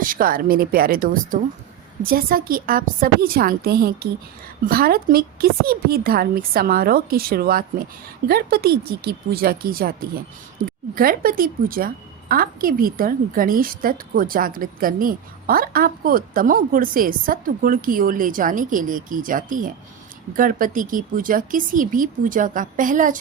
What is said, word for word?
नमस्कार मेरे प्यारे दोस्तों, जैसा कि आप सभी जानते हैं कि भारत में किसी भी धार्मिक समारोह की शुरुआत में गणपति जी की पूजा की जाती है। गणपति पूजा आपके भीतर गणेश तत्व को जागृत करने और आपको तमोगुण से सत्व गुण की ओर ले जाने के लिए की जाती है। गणपति की पूजा किसी भी पूजा का पहला